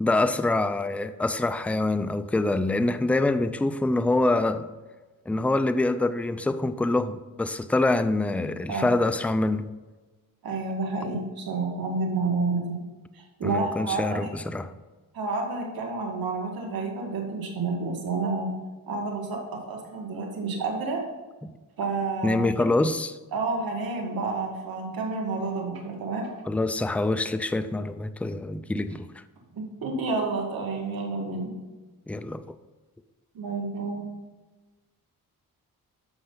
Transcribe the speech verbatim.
ده اسرع اسرع حيوان او كده، لان احنا دايما بنشوفه ان هو ان هو اللي بيقدر يمسكهم كلهم، بس طلع ان الفهد اه اسرع منه. ايوه ده حقيقي بصراحة، عندي المعلومة دي. انا ما لا كنتش احنا اعرف يعني بصراحة. احنا لو قعدنا نتكلم عن المعلومات الغريبة بجد مش هنخلص، وانا قاعدة بسقط اصلا دلوقتي مش قادرة. ف نامي خلاص. اه هنام بقى، فنكمل الموضوع ده بكرة تمام. خلاص هحوش لك شوية معلومات واجيلك بكرة. يلا تمام، يلا بينا. يلا. باي باي.